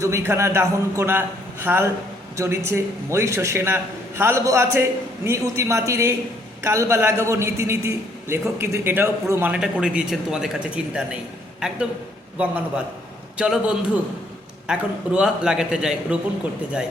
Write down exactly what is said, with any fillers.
জমিখানা দাহন কোনা হাল জড়িছে মহিষ সেনা হাল বো আছে নি উতি মাতিরে কালবা লাগাবো নীতি নীতি। লেখক কিন্তু এটাও পুরো মানেটা করে দিয়েছেন, তোমাদের কাছে চিন্তা নেই, একদম বঙ্গানুবাদ। চলো বন্ধু এখন রোয়া লাগাতে যাই, রোপণ করতে যাই।